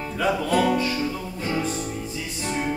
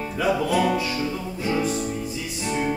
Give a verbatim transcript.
la branche dont je suis issu.